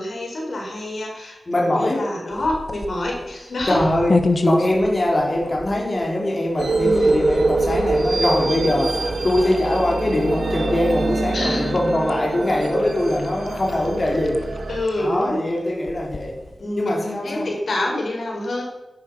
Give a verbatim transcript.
hay rất là hay, a, Mệt kiểu như mỏi. là đó, mệt mỏi, đó. Trời ơi, Mac and còn cheese. em á nha là em cảm thấy nha, giống như em mà đi đi mà em tập sáng thì em nói rồi bây giờ tui sẽ trải qua cái địa ngục trần gian vào buổi sáng, còn những phần còn lại của ngày đối với tui là nó nó không là vấn đề gì. Ừ. Đó, thì em sẽ nghĩ là vậy. Nhưng mà sao Em sao tỉnh táo thì đi làm hơn.